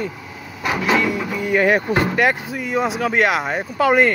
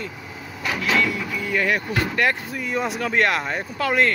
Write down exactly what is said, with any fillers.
E, e recursos técnicos e umas gambiarras. É com o Paulinho.